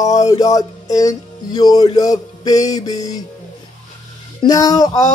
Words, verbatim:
caught up in your love, baby. Now I'll